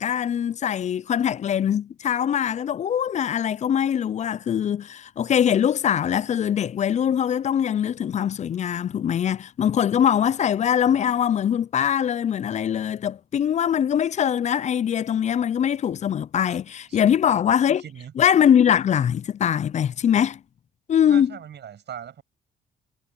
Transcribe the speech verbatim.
การใส่คอนแทคเลนส์เช้ามาก็ต้องอู้มาอะไรก็ไม่รู้อะคือโอเคเห็นลูกสาวแล้วคือเด็กวัยรุ่นเขาก็ต้องยังนึกถึงความสวยงามถูกไหมอะบางคนก็มองว่าใส่แว่นแล้วไม่เอาอะเหมือนคุณป้าเลยเหมือนอะไรเลยแต่ปิ๊งว่ามันก็ไม่เชิงนะไอเดียตรงเนี้ยมันก็ไม่ได้ถูกเสมอไปอย่างที่บอกว่าเฮ้ยจริงนะแว่นมันมีหลากหลายสไตล์ไปใช่ไหมอืมใช่ใช่มันมีหลายสไตล์แล้วผม